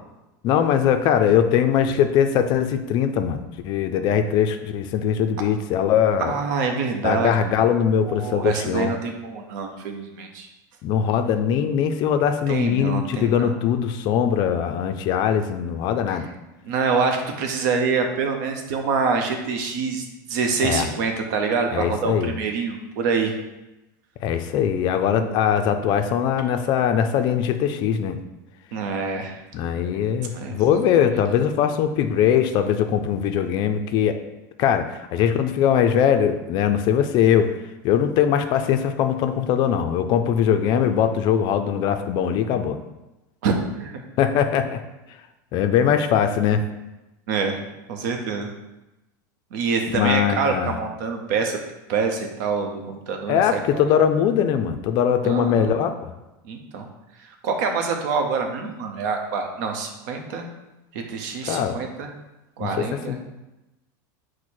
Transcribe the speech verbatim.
Não, mas, é, cara, eu tenho uma G T setecentos e trinta, mano, de D D R três de cento e vinte e oito bits. Ela Ah, é dá verdade. gargalo no meu Pô, processador essa aqui, daí ó. não tem como não, infelizmente. Não roda nem, nem se rodasse no Tem mínimo, não, tem desligando não. tudo, sombra, anti-aliasing, não roda nada. Não, eu acho que tu precisaria pelo menos ter uma G T X É, dezesseis cinquenta, tá ligado? Pra é isso rodar um aí. primeirinho, por aí. É isso aí. Agora as atuais são na- nessa, nessa linha de G T X, né? É, Aí vou é. ver, talvez eu faça um upgrade, talvez eu compre um videogame que, cara, a gente quando fica mais velho, né? Não sei você, eu, eu não tenho mais paciência pra ficar montando computador, não. Eu compro um videogame, boto o jogo, rodo no gráfico bom ali e acabou. É bem mais fácil, né? É, com certeza. E esse também é caro, ficar Mas montando peça por peça e tal do computador, é, sai porque toda hora muda, né, mano? Toda hora tem uma Aham. melhor, pô. Então. Qual que é a mais atual agora mesmo, mano? É a quatro. Não, cinquenta, G T X Cara, cinquenta, não sei se é quarenta. assim.